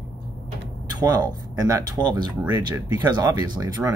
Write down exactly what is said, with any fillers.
twelve, and that twelve is rigid because obviously it's running